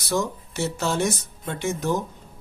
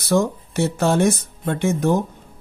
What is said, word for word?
सौ तैतालीस बटे दो